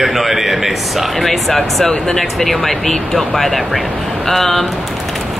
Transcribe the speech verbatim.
I have no idea, it may suck. It may suck, so the next video might be don't buy that brand. Um,